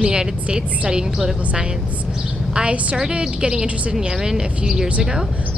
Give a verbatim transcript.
in the United States studying political science. I started getting interested in Yemen a few years ago.